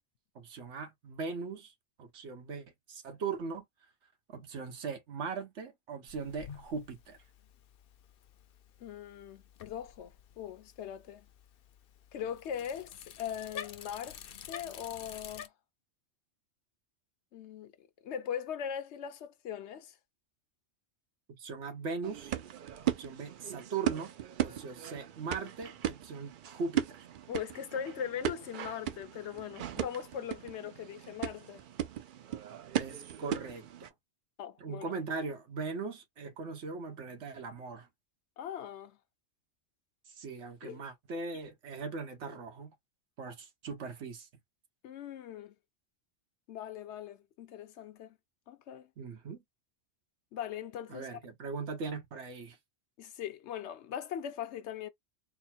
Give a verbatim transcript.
Opción A, Venus. Opción B, Saturno. Opción C, Marte. Opción D, Júpiter. Mm, rojo. Uh, espérate. Creo que es eh, Marte o... Mm, ¿me puedes volver a decir las opciones? Opción A, Venus. Opción B, Saturno. Opción C, Marte. Opción Júpiter. Uh, es que estoy entre Venus y Marte, pero bueno, vamos por lo primero que dije, Marte. Es correcto. Oh, Un bueno. comentario. Venus es conocido como el planeta del amor. Ah. Sí, aunque Marte es el planeta rojo por su superficie. Mm. Vale, vale, interesante. Ok. Ujú. Vale, A entonces, ver, ¿qué pregunta tienes por ahí? sí, bueno, bastante fácil también.